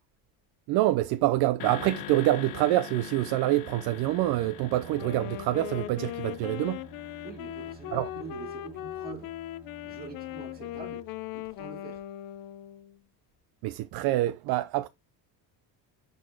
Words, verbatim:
Non, bah, c'est pas regarder. Bah, après, qu'il te regarde de travers, c'est aussi au salarié de prendre sa vie en main. Euh, ton patron, il te regarde de travers, ça veut pas dire qu'il va te virer demain. Oui, mais potentiellement, Alors, il peut ne laisser aucune preuve juridiquement acceptable et pourtant le faire. mais c'est très. Bah, après.